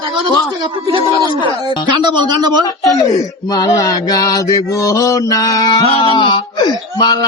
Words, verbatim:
গানটা বল গানটা বল মালা গা দেবো না মালা